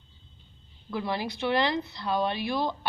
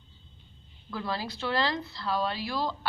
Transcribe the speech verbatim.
Good morning students, how are you?